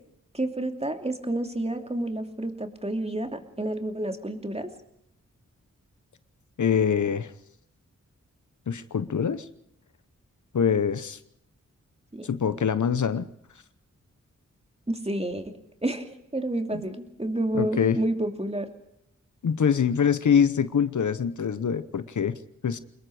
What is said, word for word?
¿Qué fruta es conocida como la fruta prohibida en algunas culturas? Eh, ush, ¿culturas? Pues Sí, supongo que la manzana. sí, era muy fácil, es Ok, como muy popular. pues sí, pero es que dijiste culturas, entonces no, ¿por qué? Pues.